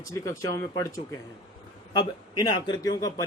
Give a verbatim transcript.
पिछली कक्षाओं में पढ़ चुके हैं। अब इन आकृतियों का